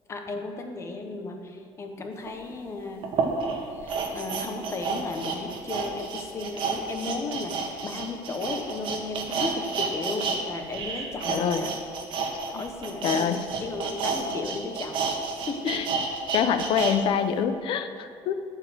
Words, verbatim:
À, em cũng tính vậy nhưng mà em cảm thấy, a, ờ, hông có tiền mà mình đi chơi em đi xin em em muốn á là ba mươi tuổi em lương em tám mươi triệu là em lấy chồng Trời rồi ơi! đó. Hỏi xin Trời em ơi! chỉ cần xin tám mươi triệu em lấy chồng. Kế hoạch của em xa dữ.